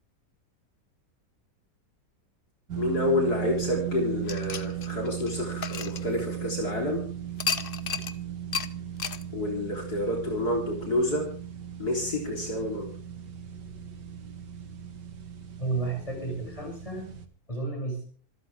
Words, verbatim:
مين أول لعيب سجل آه، في خمس نسخ مختلفة في كأس العالم؟ والاختيارات رونالدو، كلوزا، ميسي، كريستيانو رونالدو. أول واحد سجل في الخمسة أظن ميسي.